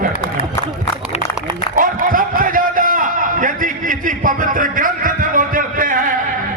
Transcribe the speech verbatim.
और सबसे ज्यादा यदि किसी पवित्र ग्रंथ से वो चलते हैं